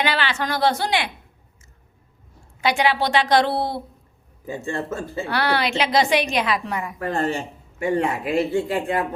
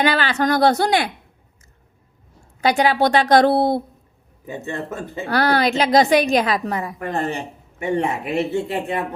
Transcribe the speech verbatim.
એના વાસણો ઘસું ને, કચરા પોતા કરું. કચરા પોતા હા, એટલે ઘસાઈ ગયા હાથ મારા. પણ હવે પેલા લાકડીથી કચરા